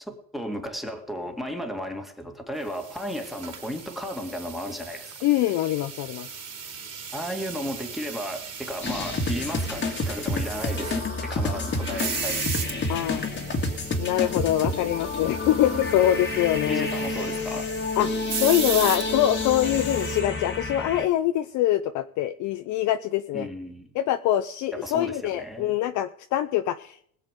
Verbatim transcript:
ちょっと昔だと、まあ今でもありますけど、例えばパン屋さんのポイントカードみたいなのもあるじゃないですか。うん、ありますあります。ああいうのもできれば、てかまあいりますかねって聞かれてもいらないですって必ず答えたいですね。ああ、なるほど、わかります。そうですよね。ミジェさんもそうですか？あ、そういうのは、そう、そういうふうにしがち。私も、あ、いや、いいですとかって言い、言いがちですうね。ん。やっぱこうし、やっぱそうそういうですよ意味で、うん、ね。なんか負担っていうか、